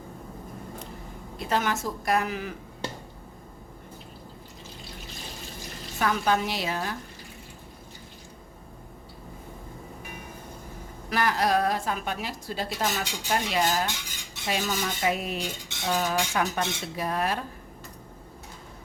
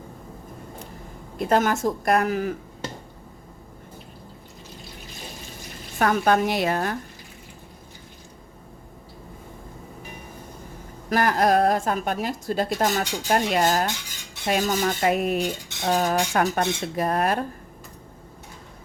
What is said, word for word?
Kita masukkan santannya ya. Nah, eh, santannya sudah kita masukkan ya. Saya memakai eh, santan segar.